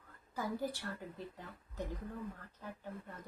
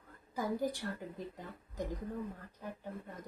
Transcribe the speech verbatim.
తండ్రి చాటు బిడ్డ తెలుగులో మాట్లాడటం రాదు.